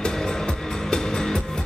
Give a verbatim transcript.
(no speech)